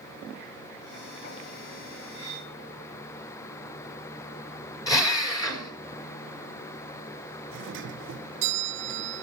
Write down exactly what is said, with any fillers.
(no speech)